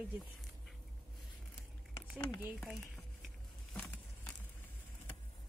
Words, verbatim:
Git. С индейкой.